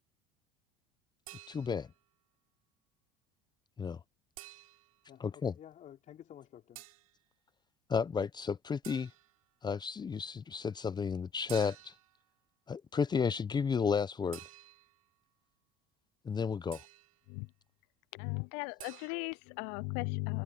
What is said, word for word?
Too bad. You know. Yeah, okay. okay. Yeah. Uh, thank you so much, Doctor. Uh, right. So Priti, uh, you said something in the chat. Uh, Priti, I should give you the last word, and then we'll go. Uh, well, uh, today's uh, question, uh,